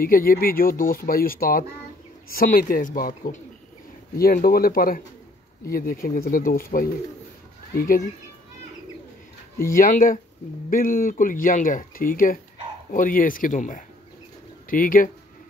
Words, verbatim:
ठीक है। ये भी जो दोस्त भाई उस्ताद समझते हैं इस बात को, ये अंडों वाले पर है, ये देखेंगे चले दोस्त भाई है, ठीक है जी। यंग है, बिल्कुल यंग है, ठीक है। और ये इसके दुम है, ठीक है।